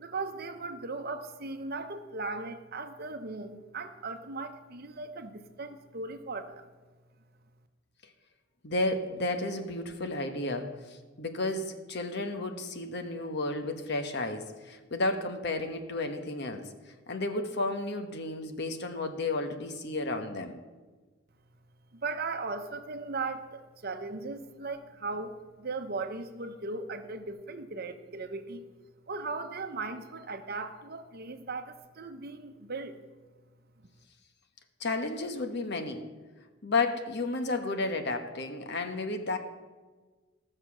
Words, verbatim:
because they would grow up seeing that the planet as their home and Earth might feel like a distant story for them. There, that is a beautiful idea because children would see the new world with fresh eyes without comparing it to anything else, and they would form new dreams based on what they already see around them. But I also think that challenges like how their bodies would grow under different gra- gravity or how their minds would adapt to a place that is still being built. Challenges would be many, but humans are good at adapting, and maybe that